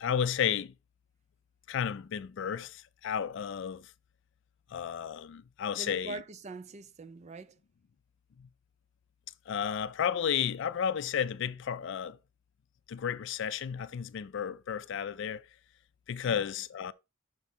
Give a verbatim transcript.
I would say, kind of been birthed out of, um, I would The say, partisan system, right? uh, probably, I probably say the big part, uh, the Great Recession. I think it's been bir- birthed out of there because, uh,